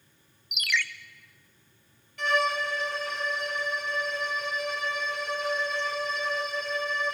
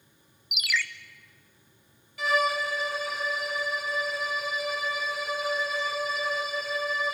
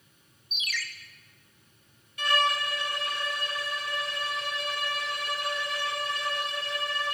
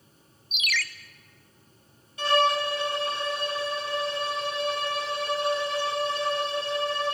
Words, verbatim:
(no speech)